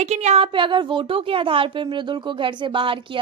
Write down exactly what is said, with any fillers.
लेकिन यहाँ पे अगर वोटों के आधार पर मृदुल को घर से बाहर किया